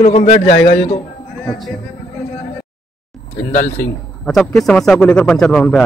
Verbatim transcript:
कम बैठ जाएगा ये तो। अच्छा, इंदल सिंह। अच्छा, किस समस्या को लेकर पंचायत भवन पे